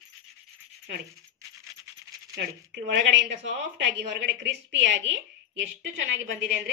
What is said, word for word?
ನೋಡಿ ನೋಡಿ, ಒಳಗಡೆಯಿಂದ ಸಾಫ್ಟ್ ಆಗಿ ಹೊರಗಡೆ ಕ್ರಿಸ್ಪಿಯಾಗಿ ಎಷ್ಟು ಚೆನ್ನಾಗಿ ಬಂದಿದೆ ಅಂದರೆ